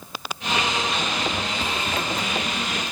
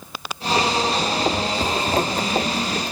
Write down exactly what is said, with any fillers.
(no speech)